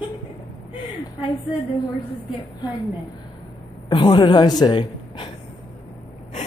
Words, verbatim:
I said the horses get pregnant. What did I say?